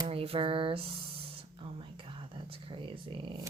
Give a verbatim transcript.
reverse. Oh my God, that's crazy.